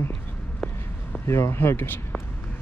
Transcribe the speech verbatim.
Ja, höger.